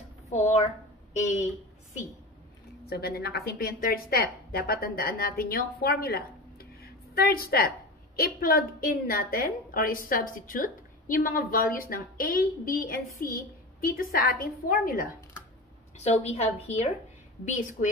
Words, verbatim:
four A C. So, ganun lang kasimple yung third step. Dapat tandaan natin yung formula. Third step, i-plug in natin or i-substitute yung mga values ng A, B, and C dito sa ating formula. So, we have here B squared